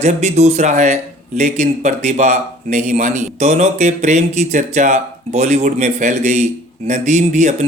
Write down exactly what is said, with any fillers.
जब भी दूसरा है लेकिन प्रतिभा नहीं मानी। दोनों के प्रेम की चर्चा बॉलीवुड में फैल गई। नदीम भी अपनी